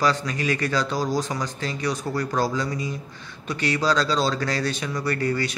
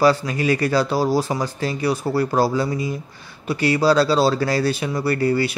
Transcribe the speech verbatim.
पास नहीं लेके जाता और वो समझते हैं कि उसको कोई प्रॉब्लम ही नहीं है। तो कई बार अगर ऑर्गेनाइजेशन में कोई डेविएशन